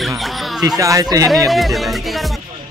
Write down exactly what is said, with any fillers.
शीशा है तो ये नहीं अभी चला है।